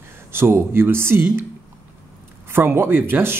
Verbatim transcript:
So you will see from what we have just